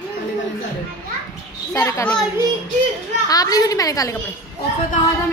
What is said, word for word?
काले काले सारे सारे काले। आपने क्यों नहीं पहने काले कपड़े?